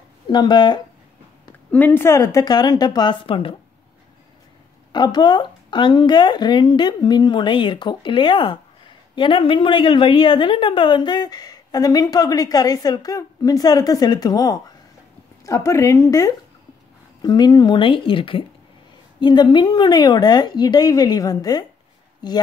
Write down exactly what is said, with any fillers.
நம்ம மின்சாரத்தை கரண்ட்டை பாஸ் பண்ணுறோம். அப்போது அங்கே ரெண்டு மின்முனை இருக்கும் இல்லையா? ஏன்னா மின்முனைகள் வழியாக தானே நம்ம வந்து அந்த மின்பகுளி கரைசலுக்கு மின்சாரத்தை செலுத்துவோம். அப்போ ரெண்டு மின்முனை இருக்குது. இந்த மின்முனையோட இடைவெளி வந்து